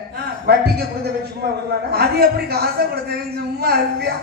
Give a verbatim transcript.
வட்டிக்கு கொடுத்தவன் சும்மா விடுவானா? அது எப்படி காசை கொடுத்தவன் சும்மா இருப்பியா?